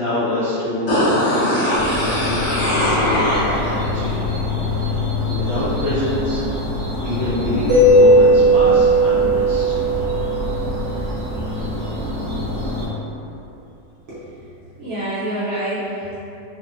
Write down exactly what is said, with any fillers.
allowed us to without presence, even meaningful moments pass unnoticed. Yeah, you're right.